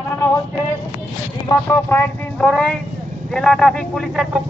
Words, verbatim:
জানানো হচ্ছে বিগত কয়েকদিন ধরেই জেলা ট্রাফিক পুলিশের